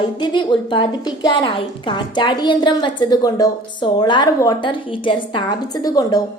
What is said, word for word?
വൈദ്യുതി ഉൽപ്പാദിപ്പിക്കാനായി കാറ്റാടിയന്ത്രം വച്ചതുകൊണ്ടോ solar water heater സ്ഥാപിച്ചതുകൊണ്ടോ